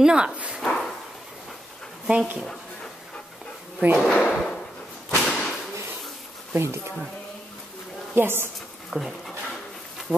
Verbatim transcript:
Enough. Thank you. Brandy. Brandy, come on. Yes. Good.